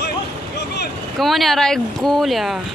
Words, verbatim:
Come on, yaar, I goal, yaar.